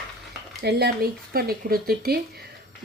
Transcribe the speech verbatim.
எல்லாம் மிக்ஸ் பண்ணி கொடுத்துட்டு